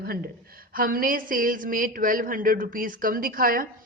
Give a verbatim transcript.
Hundred. हमने sales में twelve hundred rupees कम दिखाया,